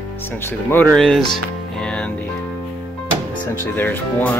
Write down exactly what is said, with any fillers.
essentially the motor is, and essentially there's one